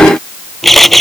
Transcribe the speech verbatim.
(no speech)